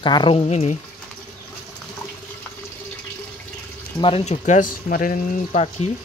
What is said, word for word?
karung ini. Kemarin juga, kemarin pagi